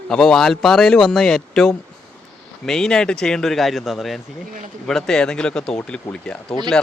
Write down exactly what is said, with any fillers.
അപ്പോൾ വാൽപ്പാറയിൽ വന്ന ഏറ്റവും മെയിനായിട്ട് ചെയ്യേണ്ട ഒരു കാര്യം എന്താണെന്ന് അറിയാൻ, ഇവിടുത്തെ ഏതെങ്കിലുമൊക്കെ തോട്ടിൽ കുളിക്കുക. തോട്ടിൽ